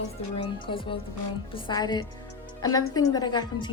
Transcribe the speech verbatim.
Close the room, close both the room beside it. Another thing that I got from T